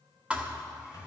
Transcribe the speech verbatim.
(no speech)